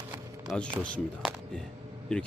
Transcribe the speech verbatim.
아주 좋습니다. 예.